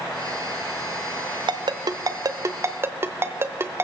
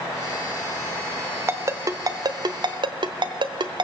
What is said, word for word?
(no speech)